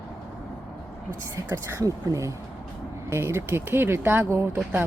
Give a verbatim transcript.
모치 색깔이 참 이쁘네. 네, 이렇게 케일을 따고 또 따고